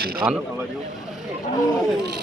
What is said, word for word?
ধান